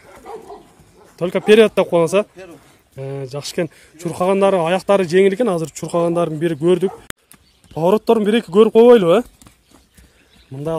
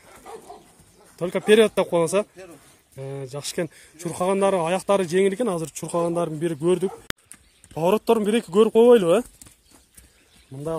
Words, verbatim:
Только периодта қоласа. Жақсы екен. Чурқағандары, аяқтары жеңіл екен. Азыр чурқағандарын бері көрдік. Павроттарын бір екі көріп қойып ойлы, ә? Мында